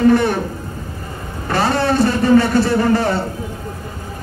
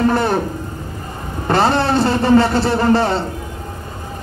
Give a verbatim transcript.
ప్రాణాలను సైతం లెక్క చేయకుండా